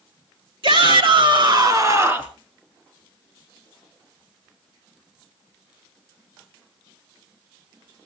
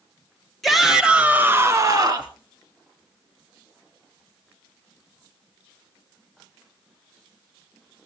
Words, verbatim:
Get off!